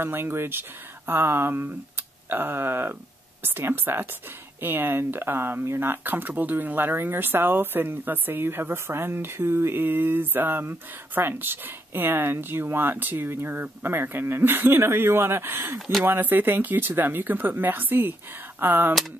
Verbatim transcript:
language um, uh, stamp set, and um, you're not comfortable doing lettering yourself, and let's say you have a friend who is um, French, and you want to, and you're American, and you know you want to you want to say thank you to them, you can put merci. Um,